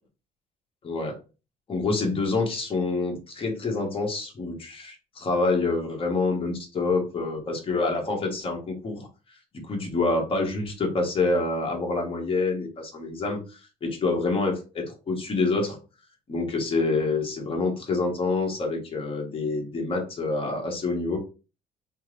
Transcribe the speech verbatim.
Ouais. En gros, c'est deux ans qui sont très, très intenses où tu travailles euh, vraiment non-stop euh, parce que à la fin, en fait, c'est un concours. Du coup, tu dois pas juste passer à avoir la moyenne et passer un examen, mais tu dois vraiment être, être au-dessus des autres. Donc, euh, c'est, c'est vraiment très intense avec euh, des, des maths euh, à assez haut niveau.